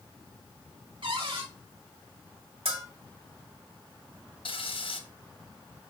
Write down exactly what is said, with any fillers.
(no speech)